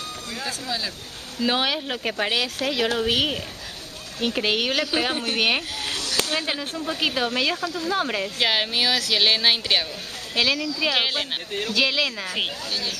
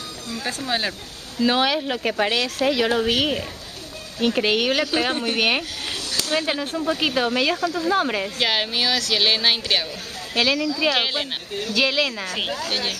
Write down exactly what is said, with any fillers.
No es lo que parece, yo lo vi. Increíble, pega muy bien. Cuéntanos un poquito, ¿me ayudas con tus nombres? Ya, el mío es Yelena Intriago. Elena Intriago. Yelena. Yelena. Sí,